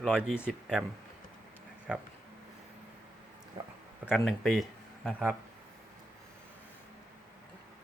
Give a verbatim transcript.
หนึ่งร้อยยี่สิบแอมป์นะครับประกันหนึ่งปีนะครับ